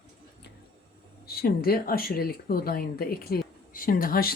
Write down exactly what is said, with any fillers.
Şimdi aşurelik buğdayını da ekleyelim. Şimdi haş